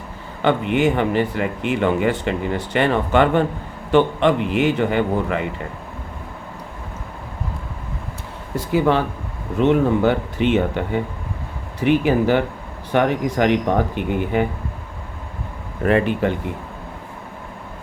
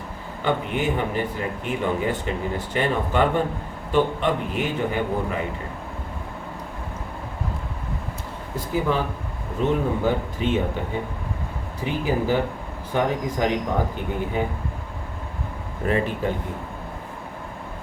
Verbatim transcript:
अब ये हमने सेलेक्ट की longest continuous chain of carbon, तो अब ये जो है वो राइट है। इसके बाद रूल नंबर थ्री आता है। थ्री के अंदर सारे की सारी बात की गई है रेडिकल की।